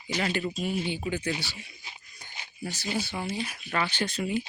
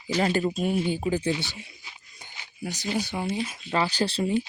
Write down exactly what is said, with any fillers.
ఇలాంటి రూపం మీకు కూడా తెలుసు. నరసింహస్వామి రాక్షసుని